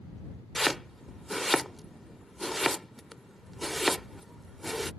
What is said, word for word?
(no speech)